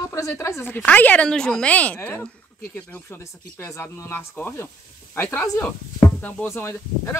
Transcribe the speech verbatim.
Ah, prazer, traz essa aqui. Aí era no jumento? É, porque que tem um puxão desse aqui pesado nas costas, ó. Aí trazia, ó. Tamborzão ainda. Era,